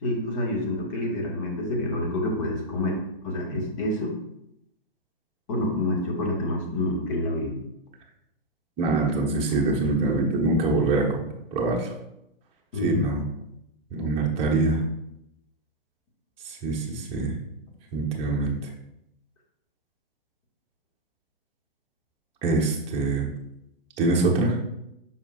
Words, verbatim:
Sí, o sea, yo siento que literalmente sería lo único que puedes comer. O sea, es eso o no comer chocolate más nunca en la vida. Nada, entonces sí, definitivamente nunca volver a co- probarlo. Sí, Mm, no, no me hartaría. Sí, sí, sí, definitivamente. Este, ¿tienes otra?